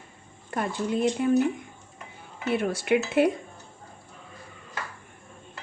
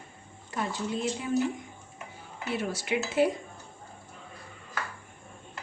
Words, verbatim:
काजू लिए थे हमने, ये रोस्टेड थे।